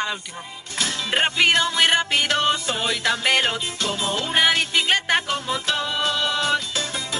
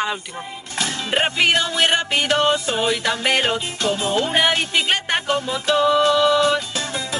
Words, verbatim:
A la última. Rápido, muy rápido, soy tan veloz como una bicicleta con motor.